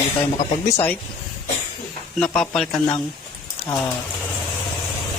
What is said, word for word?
Hindi tayo makapag-decide, napapalitan ng uh,